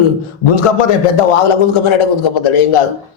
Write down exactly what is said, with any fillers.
గుంజుకపోతే పెద్ద వాగులా గుంజుకపోయినట్టే గుంజుకపోతాడు, ఏం కాదు.